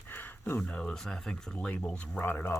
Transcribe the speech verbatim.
Who knows? I think the label's rotted off.